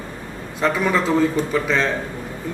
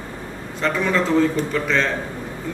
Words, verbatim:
சட்டமன்ற தொகுதிக்கு உட்பட்ட